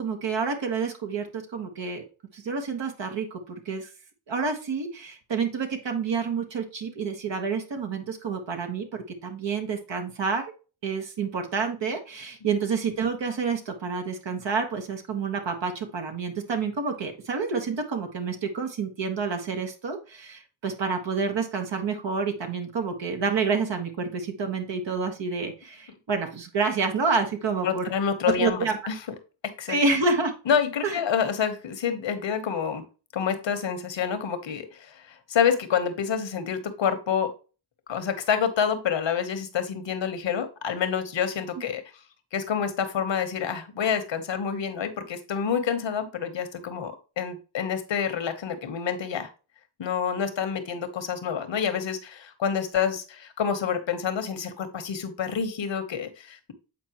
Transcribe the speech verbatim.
Como que ahora que lo he descubierto es como que, pues, yo lo siento hasta rico, porque es ahora sí, también tuve que cambiar mucho el chip y decir: "A ver, este momento es como para mí", porque también descansar es importante, y entonces si tengo que hacer esto para descansar, pues es como un apapacho para mí. Entonces también como que, ¿sabes? Lo siento como que me estoy consintiendo al hacer esto, pues para poder descansar mejor y también como que darle gracias a mi cuerpecito, mente y todo así de, bueno, pues gracias, ¿no? Así como Por por tenerme otro día otro más. día más. Sí. Exacto. No, y creo que, o o sea, sí entiendo como como esta sensación, ¿no? Como que sabes que cuando empiezas a sentir tu cuerpo, o sea, que está agotado, pero a la vez ya se está sintiendo ligero, al menos yo siento que que es como esta forma de decir: "Ah, voy a descansar muy bien hoy, porque estoy muy cansada, pero ya estoy como en en este relax en el que mi mente ya no no está metiendo cosas nuevas", ¿no? Y a veces cuando estás como sobrepensando, sientes el cuerpo así superrígido que